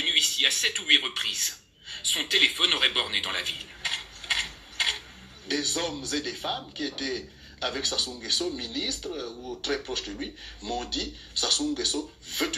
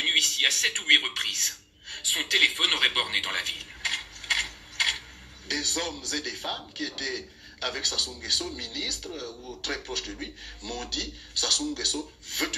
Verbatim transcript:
venu ici à sept ou huit reprises. Son téléphone aurait borné dans la ville. Des hommes et des femmes qui étaient avec Sassou Nguesso, ministre ou très proches de lui, m'ont dit Sassou Nguesso veut